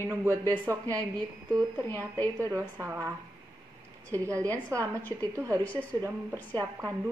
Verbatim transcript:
minum buat besoknya gitu, ternyata itu adalah salah. Jadi kalian selama cuti itu harusnya sudah mempersiapkan dulu